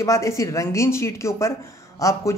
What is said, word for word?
के बाद ऐसी रंगीन शीट के ऊपर आपको